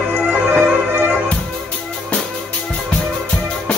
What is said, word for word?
(no speech)